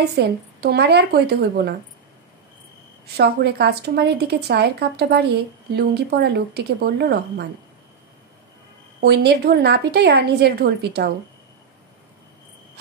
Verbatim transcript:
আইছেন, তোমারে আর কইতে হইব না। শহরে কাস্টমারের দিকে চায়ের কাপটা বাড়িয়ে লুঙ্গি পরা লোকটিকে বলল রহমান, অন্যের ঢোল না পিটাইয়া নিজের ঢোল পিটাও।